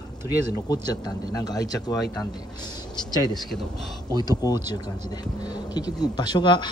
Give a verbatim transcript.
とりあえず残っちゃったんで、なんか愛着湧いたんで、ちっちゃいですけど置いとこうっていう感じで、結局場所が